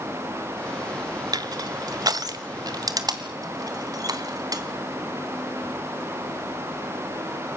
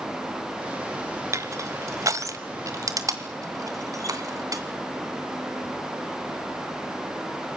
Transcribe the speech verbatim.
(no speech)